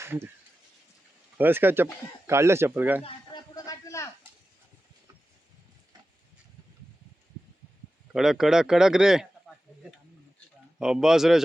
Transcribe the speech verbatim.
बस काय चप काढलं चप्पल काय कडक कडक कडक रे अब्बास रे